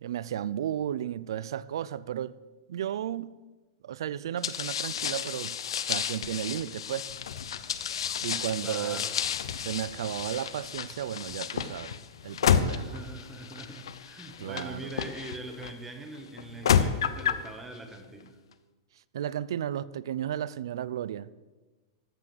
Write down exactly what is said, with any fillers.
que me hacían bullying y todas esas cosas, pero yo, o sea, yo soy una persona tranquila, pero cada quien tiene límites, pues. Y cuando se me acababa la paciencia, bueno, ya tú sabes, el Bueno, mira, y de lo que vendían en el, en el que te gustaba de la cantina. De la cantina, los pequeños de la señora Gloria.